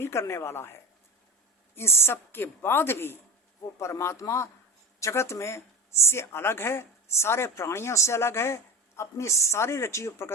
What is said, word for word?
करने वाला है। इन सब के बाद भी वो परमात्मा जगत में से अलग है, सारे प्राणियों से अलग है, अपनी सारी रची प्रकृति